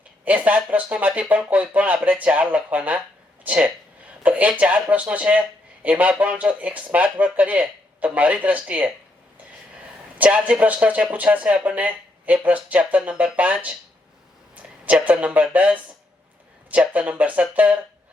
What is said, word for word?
એ સાત પ્રશ્નોમાંથી પણ કોઈ પણ આપણે ચાર લખવાના છે. તો એ ચાર પ્રશ્નો છે, એમાં પણ જો એક સ્માર્ટ વર્ક કરીએ તો મારી દ્રષ્ટિએ ચાર જે પ્રશ્નો છે પૂછાશે આપણને એ પ્રશ્ન ચેપ્ટર નંબર પાંચ, ચેપ્ટર નંબર દસ, ચેપ્ટર નંબર સત્તર